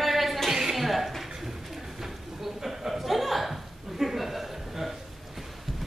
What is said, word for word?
Everybody raise their hand, stand up. Stand up.